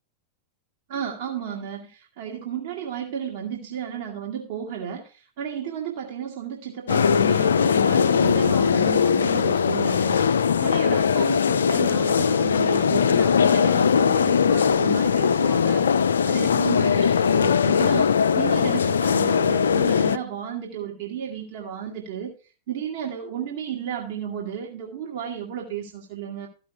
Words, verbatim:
ஆ ஆமாங்க. அ இதுக்கு முன்னாடி வாய்ப்புகள் வந்துச்சு. ஆனா நாங்க வந்து போகல. ஆனா இது வந்து பார்த்தீங்கன்னா, சொந்த சித்தப்பா பையன். அதாவது பெரியப்பா பையன் வந்து துணையோட அப்பா வந்து சொல்லிட்டாரு, "நான் வந்து உன்ன கல்யாணம் பண்ணிக்கிறேன்." அப்படிங்கிறதுனால அவங்க வந்து யோசிச்ச மாரி பேசுவாங்க. அது எனக்கு ரொம்ப கஷ்டமா இருந்துச்சு. ஏன்னா, நீங்களே நெனச்சு பாருங்க. ஒரு நல்லா வாழ்ந்துட்டு, ஒரு பெரிய வீட்ல வாழ்ந்துட்டு, திடீர்னு அது ஒண்ணுமே இல்ல அப்படிங்கும்போது, இந்த ஊர் வாய் எவ்வளோ பேசும் சொல்லுங்க?